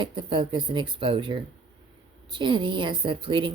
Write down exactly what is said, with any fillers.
The focus and exposure. Jenny has that fleeting